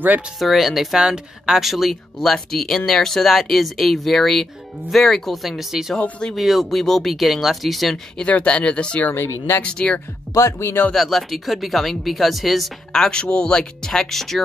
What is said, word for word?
ripped through it, and they found actually Lefty in there, so that is a very, very cool thing to see. So hopefully we, we will be getting Lefty soon, either at the end of this year or maybe next year, but we know that Lefty could be coming because his actual, like, texture